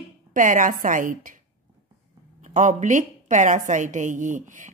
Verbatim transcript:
Parasite, oblique parasite है ये।